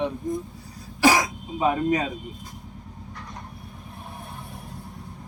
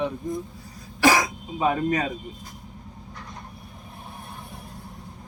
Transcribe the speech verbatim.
இருக்கு, ரொம்ப அருமையாக இருக்குது.